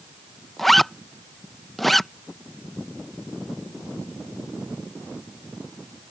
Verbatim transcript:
(no speech)